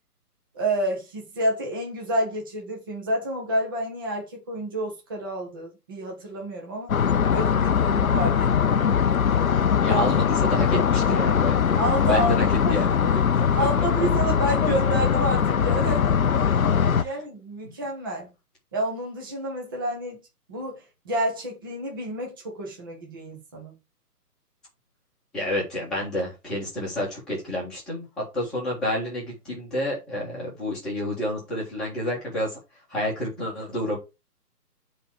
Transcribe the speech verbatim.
Ee, hissiyatı en güzel geçirdiği film. Zaten o galiba en iyi erkek oyuncu Oscar'ı aldı. Bir hatırlamıyorum ama öyle bir durum var benim. Ya almadıysa da hak etmiştir yani. Benden Allah hak etti yani. almadıysa da ben gönderdim artık yani. Yani mükemmel. Ya onun dışında mesela hani bu gerçekliğini bilmek çok hoşuna gidiyor insanın. Ya evet ya ben de Piyanist'te mesela çok etkilenmiştim. Hatta sonra Berlin'e gittiğimde e, bu işte Yahudi anıtları falan gezerken biraz hayal kırıklığına da